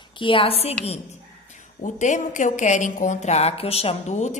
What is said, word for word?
que é a seguinte. O termo que eu quero encontrar, que eu chamo do último